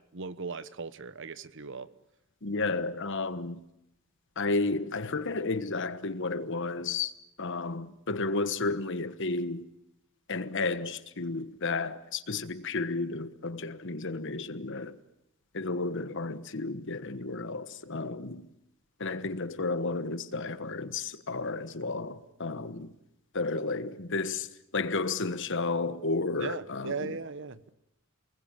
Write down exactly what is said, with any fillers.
localized culture, I guess, if you will. Yeah, um, I I forget exactly what it was, um, but there was certainly a an edge to that specific period of, of Japanese animation that is a little bit hard to get anywhere else. Um, and I think that's where a lot of those diehards are as well. Um, that are like this, like Ghost in the Shell, or yeah, um, yeah, yeah, yeah.